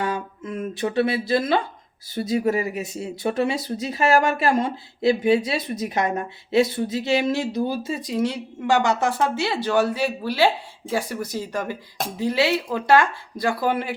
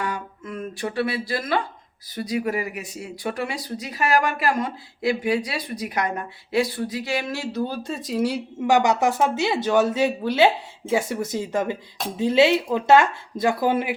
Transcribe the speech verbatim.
ছোটো মেয়ের জন্য সুজি করে রেখেছি। ছোটো মেয়ে সুজি খায় আবার কেমন, এ ভেজে সুজি খায় না, এ সুজিকে এমনি দুধ চিনি বা বাতাসা দিয়ে জল দিয়ে গুলে গ্যাসে বসিয়ে দিতে হবে, দিলেই ওটা যখন